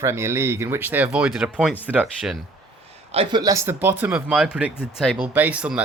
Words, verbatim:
Premier League, in which they avoided a points deduction. I put Leicester bottom of my predicted table based on that